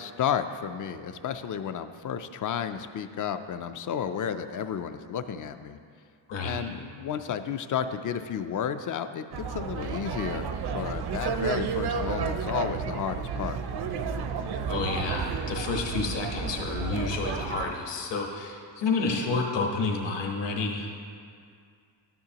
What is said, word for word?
start for me, especially when I'm first trying to speak up and I'm so aware that everyone is looking at me. And once I do start to get a few words out, it gets a little easier. But that very first moment is always the hardest part. Oh yeah, the first few seconds are usually the hardest. So having a short opening line ready